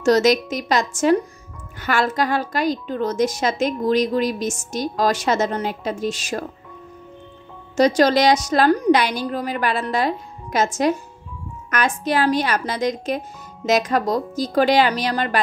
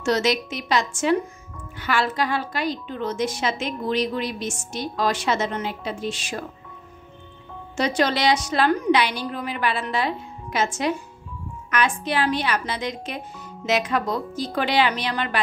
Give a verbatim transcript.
তো দেখতেই পাচ্ছেন হালকা হালকা একটু রোদের সাথে গুড়ি গুড়ি বৃষ্টি, অসাধারণ একটা দৃশ্য। তো চলে আসলাম ডাইনিং রুমের বারান্দার কাছে। আজকে আমি আপনাদেরকে দেখাবো কি করে আমি আমার